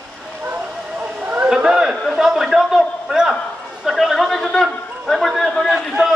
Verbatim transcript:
De binnen, de andere kant op. Maar ja, daar kan ik ook niks aan doen. Hij moet eerst nog even staan.